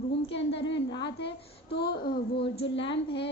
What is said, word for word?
room के अंदर है, रात है, तो वो जो लैंप है